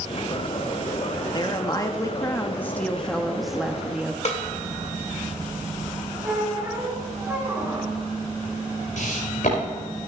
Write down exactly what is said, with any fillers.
They're a lively crowd, the Steel fellows, laughed the other.